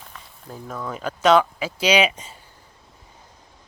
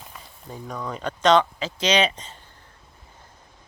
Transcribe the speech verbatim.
น้อยๆอะเจาะอะแจ๊ะ